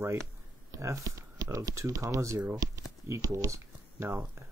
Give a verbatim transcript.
write f of two comma zero equals, now